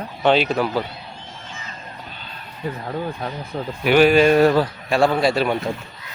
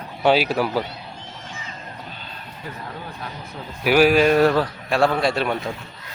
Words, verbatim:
हा एक नंबर. झाडू झाडू असं याला पण काहीतरी म्हणतात.